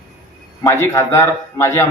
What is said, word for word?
माजी खासदार माजी